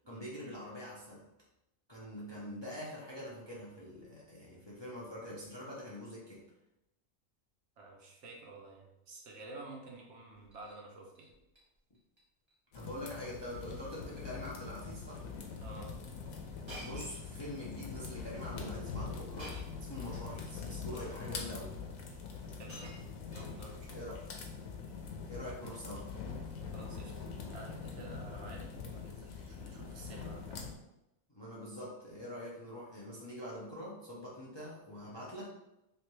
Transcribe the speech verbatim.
كان بيجري بالعربيه على السد. كان كان ده اخر حاجه انا فاكرها في ال- يعني في الفيلم اللي اتفرجت عليه، بس مش عارف بقى ده كان الجزء الكام. انا مش فاكر والله يعني، بس غالبا ممكن يكون بعد ما انا شفت يعني. طب بقول لك حاجه، انت انت برضه بتحب كريم عبد العزيز صح؟ اه. بص، فيلم جديد نزل لكريم عبد العزيز بعد بكره اسمه المشروع اكس، اسطوره حاجه جامده قوي. حلو ده. نقدر نشوف. ايه رايك؟ ايه رايك نروح سوا؟ خلاص قشطة. آه، كده انا معاك، ممكن نشوف في السينما ولا حاجة. ما انا بالظبط، ايه رايك نروح يعني مثلا نيجي بعد بكره، تظبط انت وهبعت لك